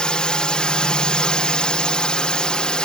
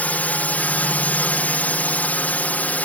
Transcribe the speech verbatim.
(no speech)